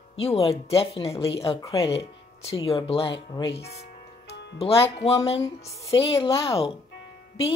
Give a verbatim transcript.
You are definitely a credit to your black race. Black woman, say it loud.